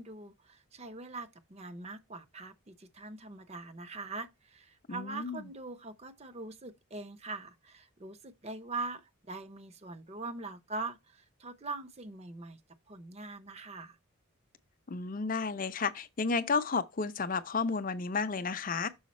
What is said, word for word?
ดูใช้เวลากับงานมากกว่าภาพดิจิทัลธรรมดานะคะเพอืราะว่าคมนดูเขาก็จะรู้สึกเองค่ะรู้สึกได้ว่าได้มีส่วนร่วมแล้วก็ทดลองสิ่งใหม่ๆกับผลงานนะคะอืมได้เลยค่ะยังไงก็ขอบคุณสำหรับข้อมูลวันนี้มากเลยนะคะ